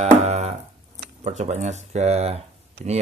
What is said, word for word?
percobaannya sudah ini ya.